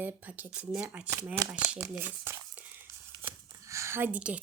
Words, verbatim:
paketini açmaya başlayabiliriz. Hadi geç.